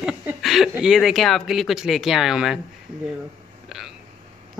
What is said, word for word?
ये देखें आपके लिए कुछ लेके आया हूँ मैं।